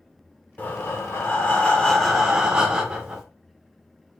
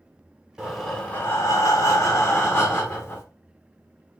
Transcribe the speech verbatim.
(no speech)